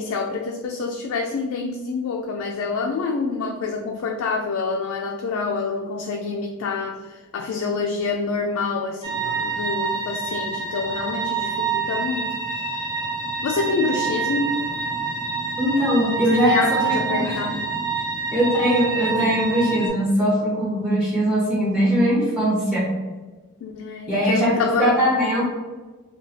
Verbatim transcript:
para que as pessoas tivessem dentes em boca, mas ela não é uma coisa confortável, ela não é natural, ela não consegue imitar a fisiologia normal, assim, do, do paciente, então realmente dificulta muito. Você tem bruxismo? Então, eu Você tem já hábito de sofri com. apertar? Eu tenho, eu tenho bruxismo, eu sofro com bruxismo assim desde a minha infância. Né? E aí Então eu já já fiz tava. tratamento.